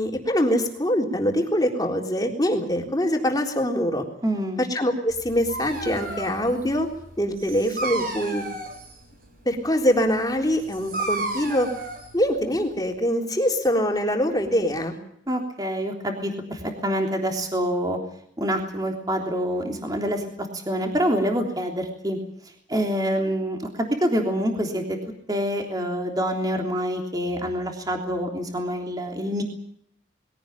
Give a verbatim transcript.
E poi non mi ascoltano, dico le cose, niente, come se parlassi a un muro. Mh. Facciamo questi messaggi anche audio nel telefono in cui per cose banali è un continuo niente, niente, che insistono nella loro idea. Okay, ho capito perfettamente adesso un attimo il quadro, insomma, della situazione. Però volevo chiederti, ehm, ho capito che comunque siete tutte, uhm, donne ormai che hanno lasciato, insomma, il il ni